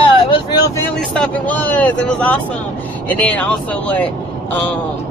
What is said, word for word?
Yeah, it was real family stuff. It was. It was awesome. And then also what? Um,